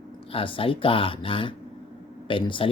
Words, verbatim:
สาริกานะเป็น